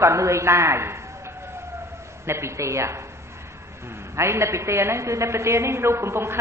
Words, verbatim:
ก็เหนื่อยหน่ายในปีเตียให้ในปีเตียนั่นคือในปีเตียนี่รูปกลุ่มพง